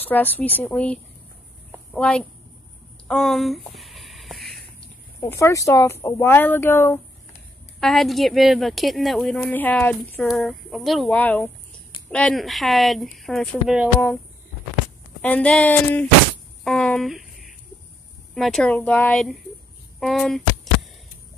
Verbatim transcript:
stress recently. Like, um, well, first off, a while ago, I had to get rid of a kitten that we'd only had for a little while. I hadn't had her for very long. And then, um, my turtle died. Um,